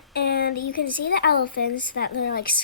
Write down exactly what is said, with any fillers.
And you can see the elephants that they're like